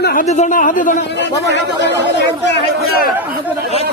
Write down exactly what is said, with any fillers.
হাতে ধর না, হাতে ধর না।